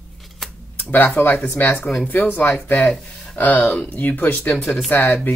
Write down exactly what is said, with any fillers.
But I feel like this masculine feels like that um, you push them to the side